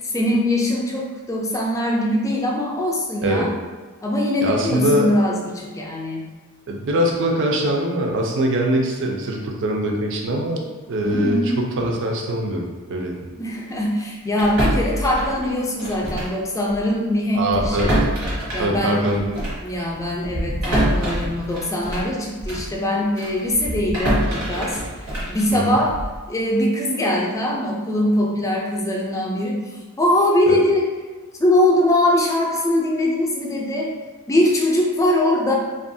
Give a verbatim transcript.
Senin yaşın çok doksanlar gibi değil ama olsun Evet. ya. Ama yine Ya de biliyorsundur aslında az buçuk yani. e, biraz kulak aşinalığım var. Aslında gelmek isterim sırf kurtlarımı dökmek için ama Hı e, hı. çok fazla karşılamıyorum. Öyle diyeyim. Ya bir kere Tarkan'ı biliyorsun zaten doksanların mihenk Aa taşı. tabii. Ya Tabii ben Tarkan. ya ben evet Tarkan'ı doksanlarda çıktı işte ben e, lisedeydim biraz. Bir Hı hı. sabah e, bir kız geldi tamam mı? Okulun popüler kızlarından biri. Aa bir Evet. dedi ne oldu abi şarkısını dinlediniz mi dedi. Bir çocuk var orada.